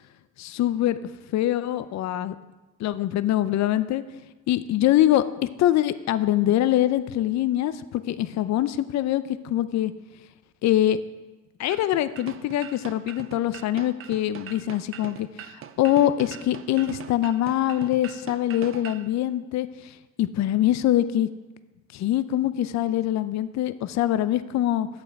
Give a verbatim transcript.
súper feo, o a- lo comprendo completamente. Y yo digo, esto de aprender a leer entre líneas, porque en Japón siempre veo que es como que eh, hay una característica que se repite en todos los animes que dicen así como que, oh, es que él es tan amable, sabe leer el ambiente. Y para mí eso de que, ¿qué? ¿Cómo que sabe leer el ambiente? O sea, para mí es como